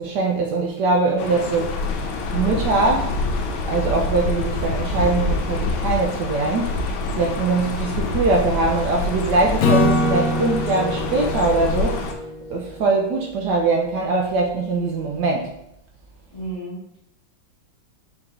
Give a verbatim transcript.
Geschenk ist. Und ich glaube irgendwie, dass so Mütter, also auch Leute, die sich dann entscheiden, keine zu werden, vielleicht ein ganz gutes Gefühl dafür haben und auch so die Gleichheit, dass es vielleicht fünf Jahre später oder so voll gut Mutter werden kann, aber vielleicht nicht in diesem Moment. Mhm.